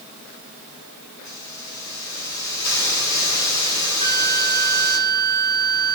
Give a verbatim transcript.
(no speech)